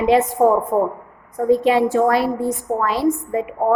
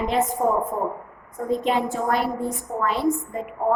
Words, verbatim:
and S for four. So we can join these points that all